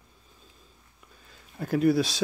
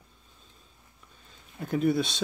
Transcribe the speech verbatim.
I can do this